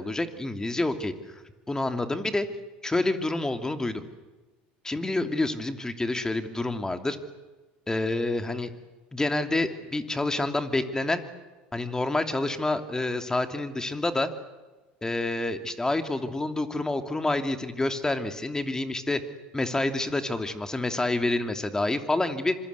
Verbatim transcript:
olacak. İngilizce okey. Bunu anladım. Bir de şöyle bir durum olduğunu duydum. Şimdi bili biliyorsun bizim Türkiye'de şöyle bir durum vardır. Ee, hani genelde bir çalışandan beklenen hani normal çalışma e, saatinin dışında da e, işte ait olduğu bulunduğu kuruma o kurum aidiyetini göstermesi, ne bileyim işte mesai dışı da çalışması, mesai verilmese dahi falan gibi